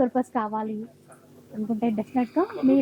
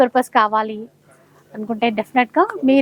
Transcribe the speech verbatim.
purpose కావాలి అనుకుంటే డెఫినెట్గా మీరు